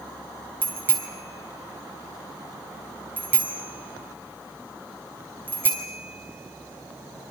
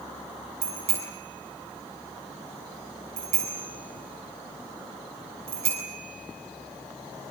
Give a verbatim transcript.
(no speech)